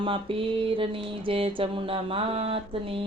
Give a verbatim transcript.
માં પીરની જય, ચામુંડા માતની